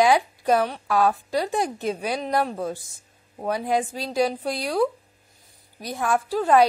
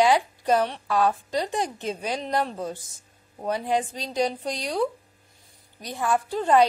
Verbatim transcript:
that come after the given numbers. One has been done for you. We have to write